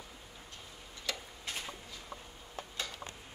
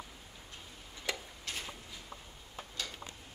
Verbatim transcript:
(no speech)